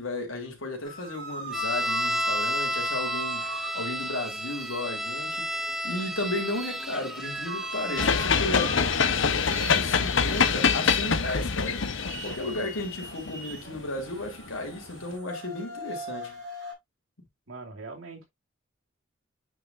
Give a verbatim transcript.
A gente pode até fazer alguma amizade no restaurante, achar alguém, alguém do Brasil igual a gente. E também não é caro, por incrível que pareça. cinquenta a cem reais, cara. Qualquer lugar que a gente for comer aqui no Brasil vai ficar isso, então eu achei bem interessante. Mano, realmente.